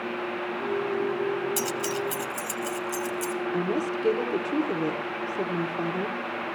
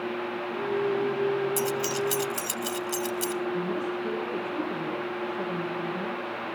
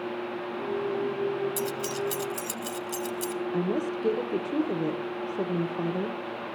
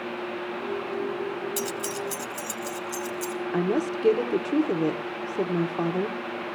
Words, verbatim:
"I must get at the truth of it," said my father.